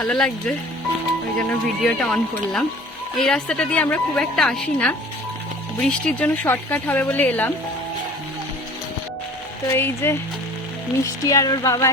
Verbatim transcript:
ভালো লাগছে, ওই জন্য ভিডিওটা অন করলাম। এই রাস্তাটা দিয়ে আমরা খুব একটা আসি না, বৃষ্টির জন্য শর্টকাট হবে বলে এলাম। তো এই যে মিষ্টি আর ওর বাবা